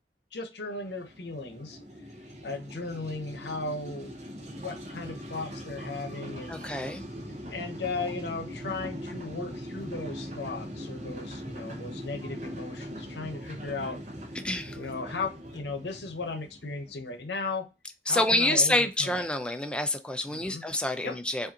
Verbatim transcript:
just journaling their feelings, uh, journaling how what kind of thoughts they're having, and Okay. and uh, you know trying to work through those thoughts or those you know those negative emotions, trying to figure out you know how you know this is what I'm experiencing right now. How So can when I you say overcome it? journaling, let me ask a question. When you, s- hmm I'm sorry to Yep. interject.